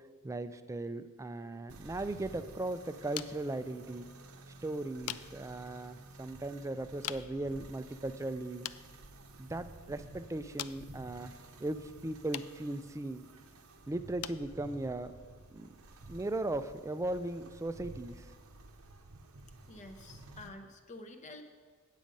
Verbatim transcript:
lifestyle, and navigate across the cultural identity stories. Uh, sometimes they represent a real multicultural that respectation uh, helps people feel seen. Literature become a mirror of evolving societies. Yes, and storytelling